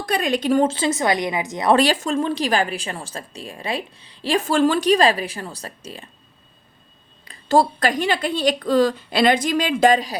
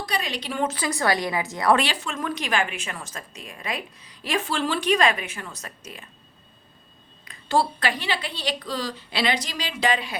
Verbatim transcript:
करे, लेकिन mood swings वाली एनर्जी है, और ये फुल मून की वाइब्रेशन हो सकती है, राइट, ये फुल मून की वाइब्रेशन हो सकती है। तो कहीं ना कहीं एक एनर्जी में डर है,